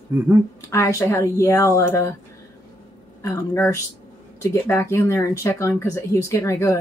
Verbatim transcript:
Mm-hmm. I actually had to yell at a um, nurse to get back in there and check on him because he was getting ready to go